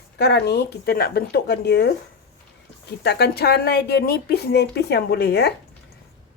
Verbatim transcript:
Sekarang ni kita nak bentukkan dia. Kita akan canai dia nipis-nipis yang boleh ya.